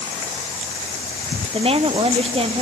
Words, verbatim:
The man that will understand her